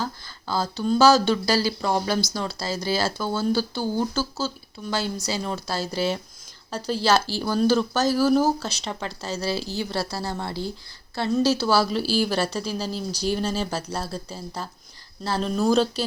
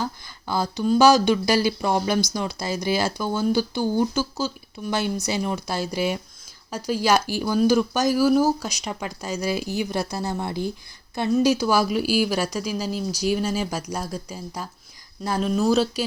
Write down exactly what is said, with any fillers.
ತುಂಬ ದುಡ್ಡಲ್ಲಿ ಪ್ರಾಬ್ಲಮ್ಸ್ ನೋಡ್ತಾ ಇದ್ದರೆ, ಅಥವಾ ಒಂದೊತ್ತು ಊಟಕ್ಕೂ ತುಂಬ ಹಿಂಸೆ ನೋಡ್ತಾ ಇದ್ದರೆ, ಅಥವಾ ಯಾ ಈ ಒಂದು ರೂಪಾಯಿಗೂ ಕಷ್ಟಪಡ್ತಾ ಇದ್ದರೆ ಈ ವ್ರತನ ಮಾಡಿ. ಖಂಡಿತವಾಗ್ಲೂ ಈ ವ್ರತದಿಂದ ನಿಮ್ಮ ಜೀವನನೇ ಬದಲಾಗುತ್ತೆ ಅಂತ ನಾನು ನೂರಕ್ಕೆ